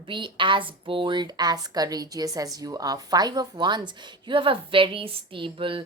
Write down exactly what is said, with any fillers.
Be as bold, as courageous as you are. Five of Wands, you have a very stable